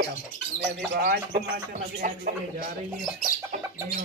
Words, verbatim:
मैं अभी आज हिमाचल अभी ले जा रही है।